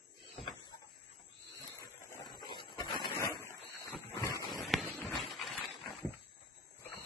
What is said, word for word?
(no speech)